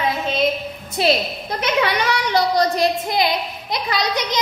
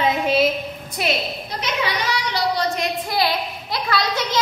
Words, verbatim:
રહે છે. તો કે ધનવાન લોકો જે છે એ ખાલી જગ્યા